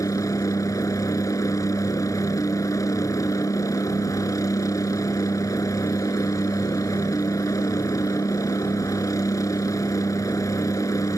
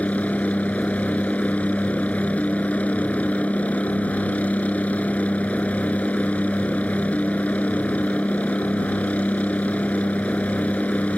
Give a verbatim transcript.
(no speech)